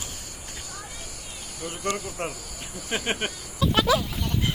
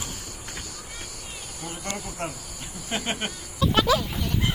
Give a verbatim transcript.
Çocukları kurtardık.